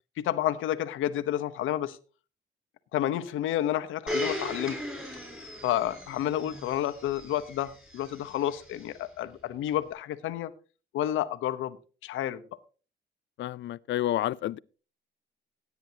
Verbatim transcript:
في طبعًا كده، كده حاجات زيادة لازم أتعلّمها، بس تمانين في المِيّة اللي أنا محتاج أتعلّمه اتعلّمته. فعمّال أقول طَب أنا الوقت ده الوقت ده الوقت ده خلاص يعني أر أرميه وأبدأ حاجة تانية والّا أجرّب؟ مش عارف بقى. فاهمك أيوه، وعارف قد